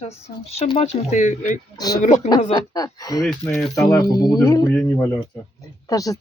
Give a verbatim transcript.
Що бачимо, ти ручку назад. Дивись, не талепу, бо будеш в бур'яні валятися.